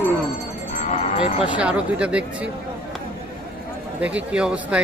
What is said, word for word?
এই পাশে আরো দুইটা দেখছি, দেখি কি অবস্থা।